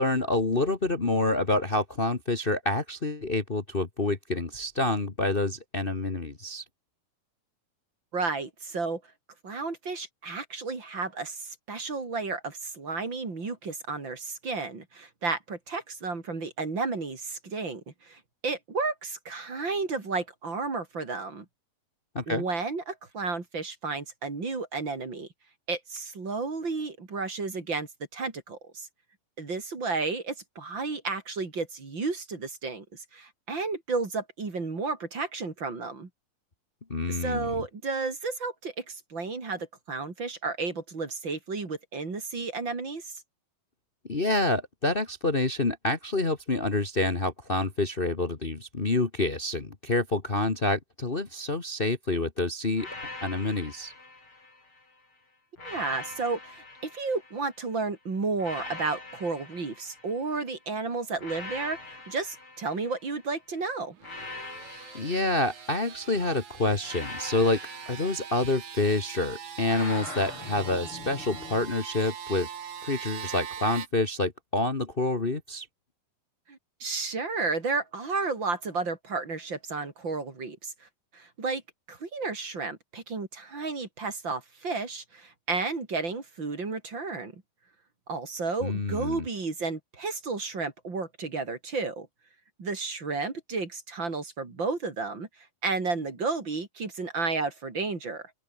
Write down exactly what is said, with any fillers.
learn a little bit more about how clownfish are actually able to avoid getting stung by those anemones. Right. So clownfish actually have a special layer of slimy mucus on their skin that protects them from the anemone's sting. It works kind of like armor for them. Okay. When a clownfish finds a new anemone, it slowly brushes against the tentacles. This way, its body actually gets used to the stings and builds up even more protection from them. Mm. So, does this help to explain how the clownfish are able to live safely within the sea anemones? Yeah, that explanation actually helps me understand how clownfish are able to use mucus and careful contact to live so safely with those sea anemones. Yeah, so if you want to learn more about coral reefs or the animals that live there, just tell me what you would like to know. Yeah, I actually had a question. So, like, are those other fish or animals that have a special partnership with creatures like clownfish, like on the coral reefs? Sure, there are lots of other partnerships on coral reefs, like cleaner shrimp picking tiny pests off fish and getting food in return. Also, Hmm, gobies and pistol shrimp work together too. The shrimp digs tunnels for both of them, and then the goby keeps an eye out for danger.